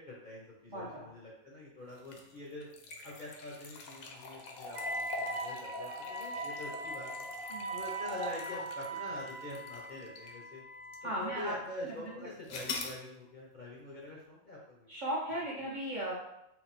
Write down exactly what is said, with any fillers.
करता है इन सब चीज़ों से हाँ। मुझे लगता है ना कि थोड़ा बहुत कि अगर आप कह पाते हैं कि नहीं फिर आप मदद करते हैं, तो चलिए ये तो अच्छी बात है। हुँ। मुझे अच्छा लगा है कि आप काफ़ी ना आदतें अपनाते रहते हैं वैसे। तो हाँ, मैं कभी-कभी आ आपका शौक है डेफ़िनेटली वैसे अपनाती हूँ। ड्राइविंग वाइविंग हो गया, ड्राइविंग वगैरह का शौक है आपका कोई? शौक है लेकिन अभी अ